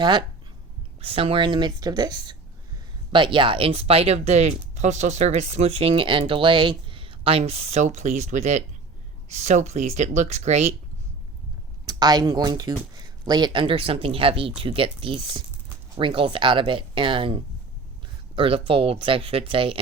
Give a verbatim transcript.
that somewhere in the midst of this. But yeah, in spite of the Postal Service smooshing and delay, I'm so pleased with it. So pleased. It looks great. I'm going to lay it under something heavy to get these wrinkles out of it, and or the folds, I should say.